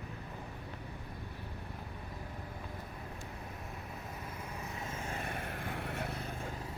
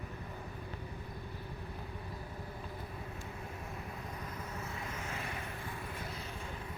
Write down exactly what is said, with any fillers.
(no speech)